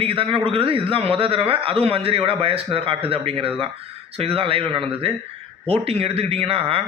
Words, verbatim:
இன்றைக்கி தண்டனை கொடுக்குறது இதுதான் மொதல் தடவை, அதுவும் மஞ்சரியோட பயஸ் காட்டுது அப்படிங்கிறது தான். ஸோ இதுதான் லைவில் நடந்தது. ஓட்டிங் எடுத்துக்கிட்டிங்கன்னா